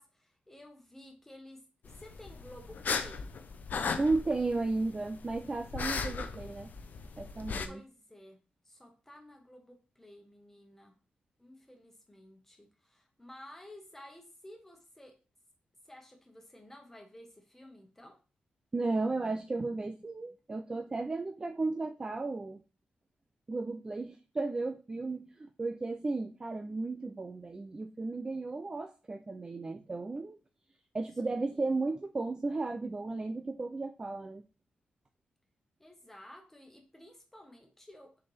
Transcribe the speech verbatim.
eu vi que eles... Você tem Globo Play? Não tenho ainda, mas tá só no Globo Play, né? É só no... Pois é, só tá na Globo Play, menina, infelizmente. Mas aí se você... Você acha que você não vai ver esse filme, então? Não, eu acho que eu vou ver sim. Eu tô até vendo pra contratar o Globoplay pra ver o filme. Porque, assim, cara, é muito bom, velho. E o filme ganhou o Oscar também, né? Então, é tipo, deve ser muito bom, surreal de bom, além do que o povo já fala, né? Exato. E, e principalmente, eu,